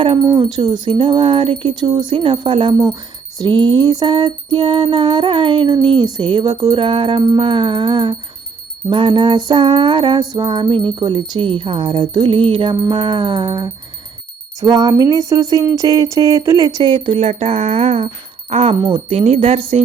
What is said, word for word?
చూసిన వారికి చూసిన ఫలము శ్రీ సత్యనారాయణుని సేవకురారమ్మా. మనసారా స్వామిని కొలిచి హారతులీరమ్మా. స్వామిని సృశించే చేతులే చేతులట, ఆ మూర్తిని దర్శించి